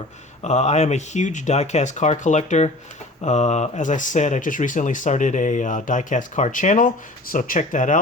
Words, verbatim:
Uh, I am a huge die-cast car collector. Uh, as I said, I just recently started a uh, die-cast car channel, so check that out.